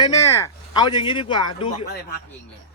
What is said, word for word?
แม่เอาอย่างนี้ดีกว่าดูไม่พักยิงเลย